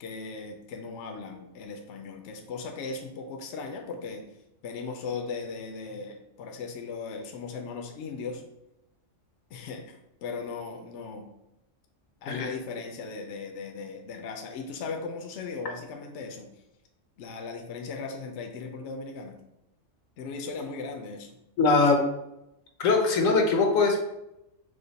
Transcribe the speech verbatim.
que, que no hablan el español, que es cosa que es un poco extraña porque venimos todos de, de, de por así decirlo, somos hermanos indios, pero no, no, hay una diferencia de, de, de, de, de raza. ¿Y tú sabes cómo sucedió básicamente eso? La, la diferencia de razas entre Haití y República Dominicana. Tiene una historia muy grande eso. La, creo que si no me equivoco es